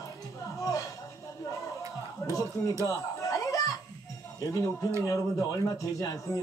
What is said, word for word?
무섭습니까? 아니다! 여기 높이는 여러분들 얼마 되지 않습니다.